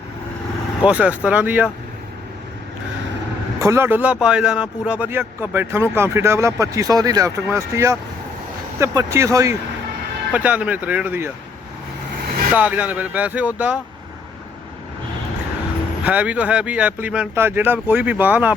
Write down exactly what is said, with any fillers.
ਕੁਛ ਇਸ ਤਰ੍ਹਾਂ ਦੀ ਆ, ਖੁੱਲਾ ਡੁੱਲਾ ਪਾਏਦਾਨਾ ਪੂਰਾ ਵਧੀਆ, ਬੈਠਣ ਨੂੰ ਕੰਫਰਟੇਬਲ ਆ। ਪੱਚੀ ਸੌ ਦੀ ਲੈਫਟ ਕਪੈਸਿਟੀ ਆ ਅਤੇ ਪੱਚੀ ਸੌ ਹੀ ਪਚਾਨਵੇਂ ਤਰੇਹਠ ਦੀ ਆ ਕਾਗਜ਼ਾਂ ਦੇ ਵਿੱਚ। ਵੈਸੇ ਉੱਦਾਂ ਹੈਵੀ ਤੋਂ ਹੈਵੀ ਐਪਲੀਮੈਂਟ ਆ, ਜਿਹੜਾ ਕੋਈ ਵੀ ਵਾਹਨ ਆ